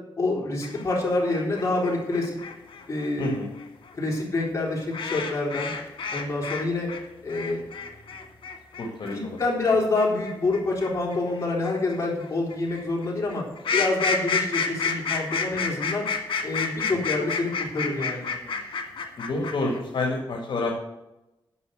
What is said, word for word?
O riskli parçalar yerine daha böyle klasik e, klasik renklerde işte tişörtlerden, ondan sonra yine e, biraz daha büyük boru paça pantolonlar, hani herkes belki bol giymek zorunda değil ama biraz daha geniş cekesin bir pantolon en azından e, birçok yerde seni kurtarır yani. Doğru doğru. Sayılı parçalara